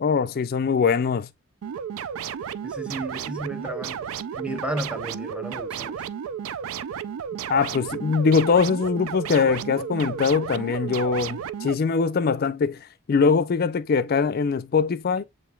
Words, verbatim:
Oh, sí, son muy buenos. Ese sí, ese sí me traba. Mi hermana también, mi hermana me gusta. Ah, pues digo, todos esos grupos que, que has comentado también yo, sí, sí me gustan bastante. Y luego fíjate que acá en Spotify